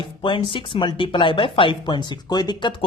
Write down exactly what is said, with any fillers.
Five point six multiply by five point six, कोई दिक्कत?